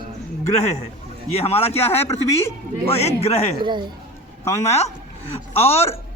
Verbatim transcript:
ग्रह है। ये हमारा क्या है? पृथ्वी वो एक ग्रह है। समझ में आया? और